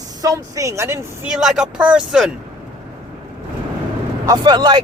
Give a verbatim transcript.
something. I didn't feel like a person. I felt like